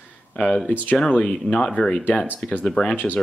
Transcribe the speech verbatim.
Uh, it's generally not very dense because the branches are